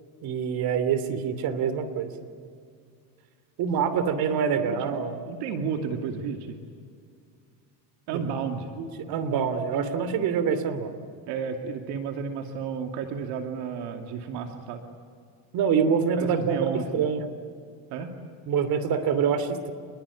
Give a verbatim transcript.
E aí esse Hit é a mesma coisa. O mapa também não é legal. Não tem um outro depois do Hit? Unbound. Unbound. Eu acho que eu não cheguei a jogar esse Unbound. É, ele tem umas animação cartoonizada na, de fumaça, sabe? Não, e o movimento da câmera é estranho. É? O movimento da câmera eu acho estranho.